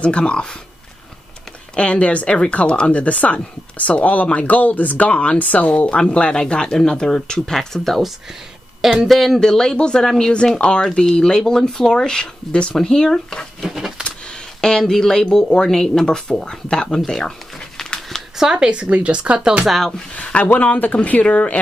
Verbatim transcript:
doesn't come off. And there's every color under the sun. So all of my gold is gone. So I'm glad I got another two packs of those. And then the labels that I'm using are the Label and Flourish, this one here, and the Label Ornate number four, that one there. So I basically just cut those out. I went on the computer and